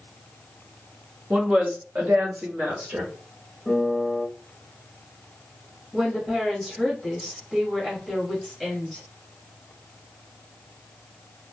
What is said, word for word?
One was a dancing master. When the parents heard this, they were at their wits' end.